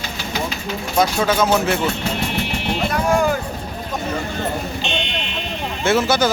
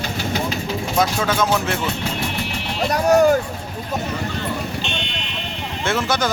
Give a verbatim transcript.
পাঁচশো টাকা মন বেগুন। বেগুন কত?